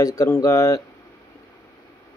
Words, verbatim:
करूँगा